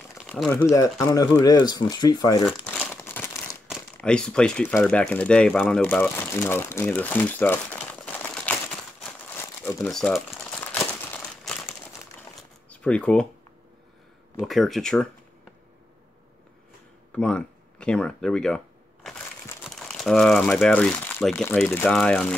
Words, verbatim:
I don't know who that. I don't know who it is from Street Fighter. I used to play Street Fighter back in the day, but I don't know about, you know, any of this new stuff. Let's open this up. It's pretty cool. Little caricature. Come on, camera. There we go. Uh, my battery's like getting ready to die on me.